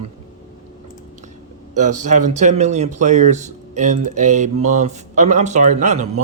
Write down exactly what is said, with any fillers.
uh, having ten million players in a month. I'm, I'm sorry, not in a month.